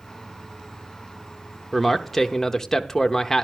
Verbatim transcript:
remarked, taking another step toward my hat